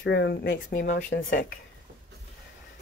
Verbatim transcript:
This room makes me motion sick.